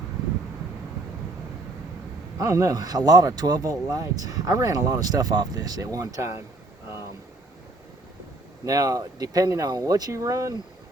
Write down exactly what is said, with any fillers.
I don't know, a lot of twelve volt lights. I ran a lot of stuff off this at one time. Um, now, depending on what you run,